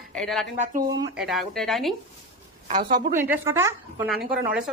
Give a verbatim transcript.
एटा latrine bathroom एटा गोटे dining आ सब interest कथा मो नानी नलेश्वर